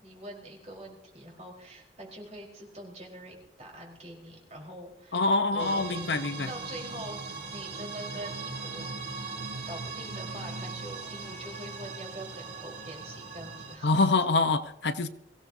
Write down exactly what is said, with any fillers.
你问一个问题，然后它就会自动 generate 答案给你，然后哦哦哦哦，明白明白。到最后你真的跟你狗搞不定的话，它就鹦鹉就会问要不要跟狗联系这样子。哦哦哦哦，他就